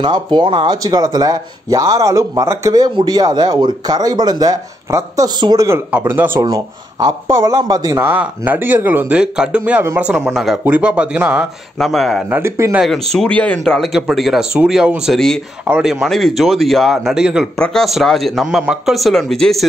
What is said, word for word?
போன ஆட்சி காலத்தில் யாராலும் மறக்கவே முடியாத ஒரு கரைபடந்த ரத்த சுவடுகள் அப்படின்னு தான் சொல்லணும். அப்போவெல்லாம் பார்த்தீங்கன்னா நடிகர்கள் வந்து கடுமையாக விமர்சனம் பண்ணாங்க. குறிப்பாக பார்த்தீங்கன்னா நம்ம நடிப்பின் நாயகன் சூர்யா என்று அழைக்கப்படுகிற சூர்யாவும் சரி, அவருடைய மனைவி ஜோதிகா, நடிகர்கள் பிரகாஷ் ராஜ், நம்ம மக்கள் செல்வன் விஜய்